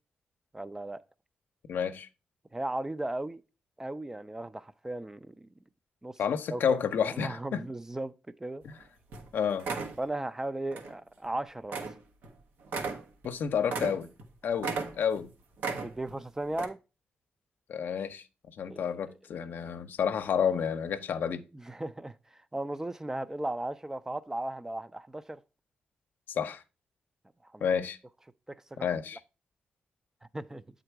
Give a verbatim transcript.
ولا لا؟ ماشي. هي عريضة قوي قوي، يعني واخدة حرفيا بتاع نص نص الكوكب. الكوكب لوحدها. بالظبط كده. اه. فانا هحاول ايه، عشرة مثلا. بص انت قربت قوي قوي قوي. اديني فرصة تانية يعني. ماشي عشان انت قربت يعني، بصراحة حرام يعني، ما جاتش على دي. انا ما اظنش انها هتقل عن عشرة، فهطلع واحدة واحدة حداشر. صح. الحمد لله، ماشي. شفت شفت تكسر. ماشي.